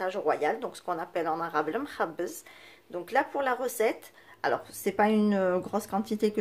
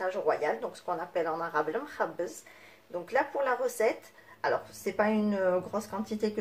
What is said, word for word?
royal, donc ce qu'on appelle en arabe le mkhabbez. Donc là pour la recette, alors c'est pas une grosse quantité que